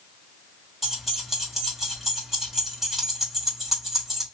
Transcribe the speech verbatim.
(no speech)